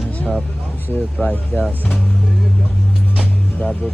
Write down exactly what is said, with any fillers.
সব কিছু প্রাইস দেওয়া আছে। যাদের